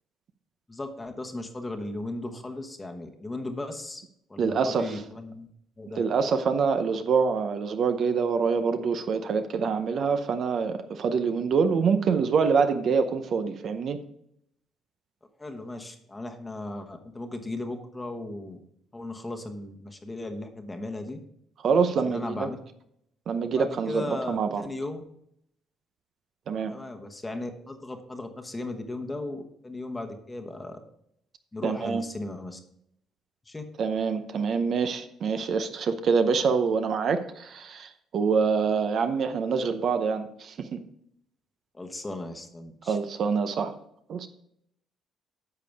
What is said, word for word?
بالظبط. يعني انت بس مش فاضي غير اليومين دول خالص، يعني اليومين دول بس، ولا فاضي للأسف. كمان ده؟ للأسف أنا الأسبوع الأسبوع الجاي ده ورايا برضو شوية حاجات كده هعملها، فأنا فاضي اليومين دول، وممكن الأسبوع اللي بعد الجاي أكون فاضي، فاهمني؟ طب حلو ماشي. يعني احنا انت ممكن تجي لي بكره وأول نخلص المشاريع اللي احنا بنعملها دي، خلاص عشان لما انا أجيلك. بعمل. لما بعد أجيلك هنظبطها كده مع تاني بعض. يوم. تمام. تمام. بس يعني اضغط اضغط نفسي جامد اليوم ده، وتاني يوم بعد كده يبقى نروح تمام. السينما مثلا. ماشي. تمام. تمام. ماشي. ماشي قشطة. شوف كده يا باشا وأنا معاك. ويا عمي احنا ملناش غير بعض يعني. خلصانه يا اسلام. خلصانة يا صاحبي.